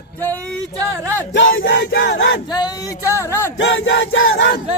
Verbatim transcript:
జై జగన్ జై జై జగన్ జై జగన్ జై జై జగన్